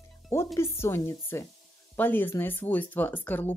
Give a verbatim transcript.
От бессонницы. Полезные свойства скорлупы